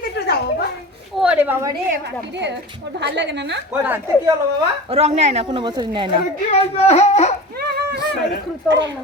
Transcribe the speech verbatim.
একটু দাও বাবা। ওরে বাবা রে রে ওর ভালো লাগে না না? কি হলো বাবা? রং নেয় না, কোনো বছর নেয় না।